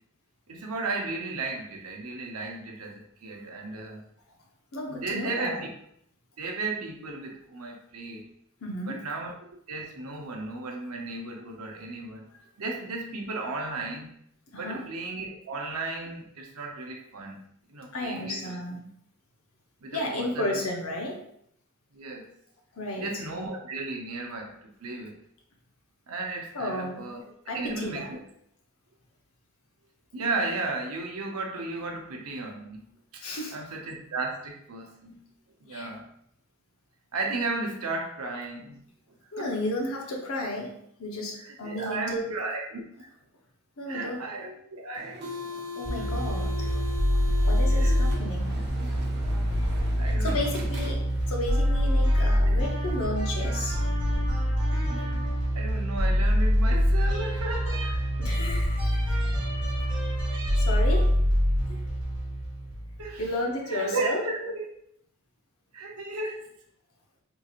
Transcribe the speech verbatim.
It's about I really liked it. I really liked it as a kid, and uh, No, good to there know there were that. people there were people with whom I played, but Mm-hmm. nowadays there's no one, no one in my neighborhood or anyone. There's there's people online, but Uh-huh. playing it online it's not really fun. You know, I playing it with understand. with a Yeah, in person. person, right? Yes, there's Right. no one really nearby to play with, and it's kind of Oh, uh, I I think it will pity make that. it. Yeah, yeah. You you got to you got to pity on me. I'm such a drastic person. Yeah. I think I will start crying. No, you don't have to cry. You just only Yeah, need I'm to. crying. No, don't. I'm crying. Oh my god. What is this happening? I So don't know. basically, so basically, like, uh, where did you learn chess? I don't know. I learned it myself. Sorry? You learned it yourself? Yes.